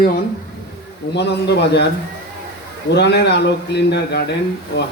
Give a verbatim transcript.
উমানন্দ বাজার পুরাণের আলো ক্লিন্ডার গার্ডেন ও